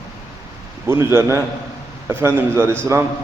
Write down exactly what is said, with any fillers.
Bunun üzerine Efendimiz Aleyhisselam